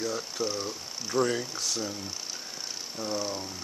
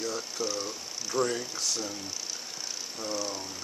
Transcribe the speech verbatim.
got uh, drinks and um,